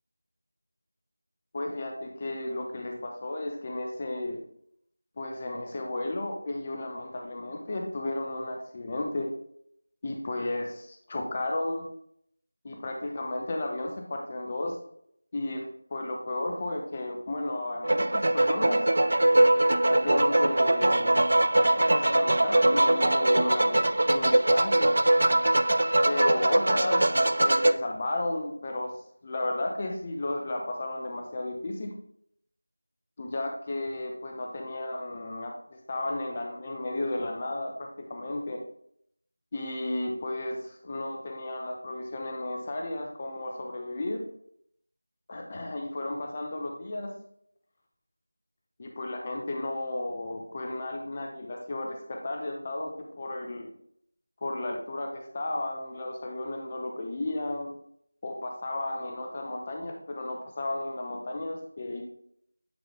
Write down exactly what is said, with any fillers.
Pues fíjate que lo que les pasó es que en ese, pues en ese vuelo ellos lamentablemente tuvieron un accidente y pues chocaron y prácticamente el avión se partió en dos y pues lo peor fue que, bueno, a muchas personas, prácticamente casi casi la mitad pues, murieron al instante, pero otras pues se salvaron, pero la verdad que sí lo, la pasaron demasiado difícil, ya que pues no tenían, estaban en, la- en medio de la nada prácticamente y pues no tenían las provisiones necesarias como sobrevivir y fueron pasando los días y pues la gente no, pues na- nadie las iba a rescatar, ya dado que por el, por la altura que estaban, los aviones no lo veían o pasaban en otras montañas, pero no pasaban en las montañas que